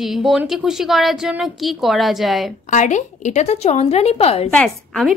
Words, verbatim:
বোনকে খুশি করার জন্য কি করা যায়? আরে এটা তো চন্দ্রানী পার্স। ব্যাস আমি